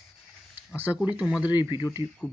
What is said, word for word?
আশা করি তোমাদের এই ভিডিওটি খুব